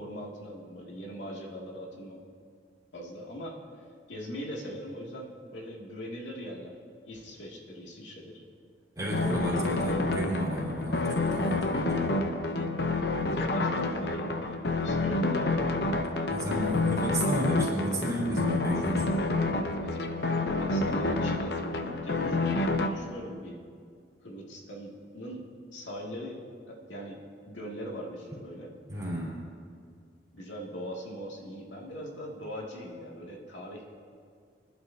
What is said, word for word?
koruma altına alındım. Böyle yeni maceralara atılmam fazla. Ama gezmeyi de severim. O yüzden böyle güvenilir yerler. İsveç'tir, İsviçre'dir. Evet, oralar zaten benim. Sahilleri, yani gölleri var bir sürü böyle. Hmm. Güzel, doğası doğası iyi. Ben biraz da doğacıyım yani, böyle tarih